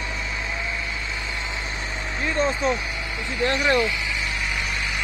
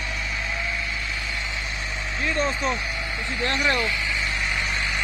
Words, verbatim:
ਜੀ ਦੋਸਤੋ ਤੁਸੀਂ ਦੇਖ ਰਹੇ ਹੋ